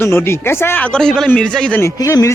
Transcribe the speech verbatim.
নদী গাইছা আগত সেইফালে মিৰ্জা কিজানি সেইখিনি